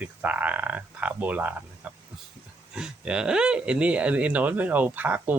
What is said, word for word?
ศึกษาพระโบราณนะครับเอ้ยไอ้นี่ไอ้โน้นไม่เอาพระกู